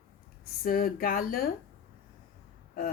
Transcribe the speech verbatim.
segala